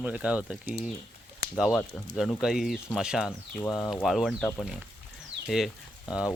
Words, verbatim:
त्यामुळे काय होतं की गावात जणू काही स्मशान किंवा वाळवंटापणे हे